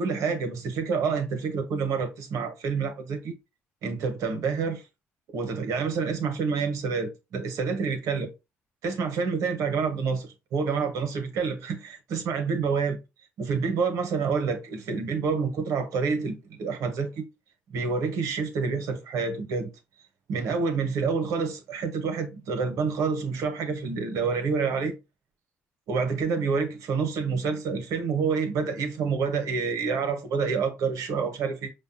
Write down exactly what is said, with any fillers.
كل حاجة، بس الفكرة آه أنت الفكرة كل مرّة بتسمع فيلم لأحمد زكي أنت بتنبهر وتت يعني مثلًا اسمع فيلم أيام السادات، ده السادات اللي بيتكلم، تسمع فيلم تاني بتاع جمال عبد الناصر، هو جمال عبد الناصر بيتكلم، تسمع البيه البواب، وفي البيه البواب مثلًا أقول لك الف البيه البواب من كتر عبقرية ال أحمد زكي بيورّيك الشيفت اللي بيحصل في حياته بجد، من أول من في الأول خالص حتّة واحد غلبان خالص ومش فاهم حاجة في ال لا ولا ليه ولا عليه، وبعد كده بيورّيك في نُص المسلسل الفيلم وهو إيه بدأ يفهم وبدأ ي يعرف وبدأ يأجّر الشقق ومش عارف إيه.